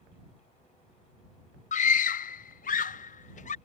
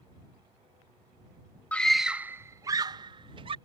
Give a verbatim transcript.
(no speech)